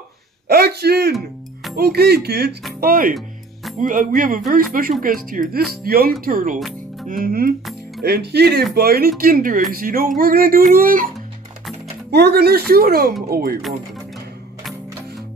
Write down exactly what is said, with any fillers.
Action! Okay, kids. Hi. We, uh, we have a very special guest here. This young turtle. Mm-hmm. And he didn't buy any Kinder Eggs. You know what we're gonna do to him? We're gonna shoot him. Oh wait, wrong thing.